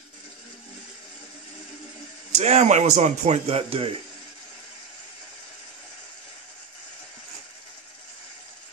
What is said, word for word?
Damn, I was on point that day.